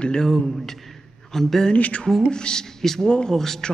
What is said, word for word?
glowed. On burnished hoofs his war horse trod.